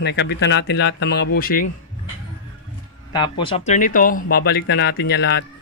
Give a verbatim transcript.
Nakabitan natin lahat ng mga bushing. Tapos after nito, babalik na natin yan lahat.